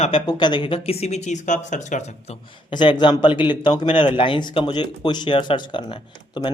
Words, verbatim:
यहाँ पे आपको क्या दिखेगा, किसी भी चीज़ का आप सर्च कर सकते हो। जैसे एग्जांपल के लिए लिखता हूँ कि मैंने रिलायंस का मुझे कोई शेयर सर्च करना है, तो मैंने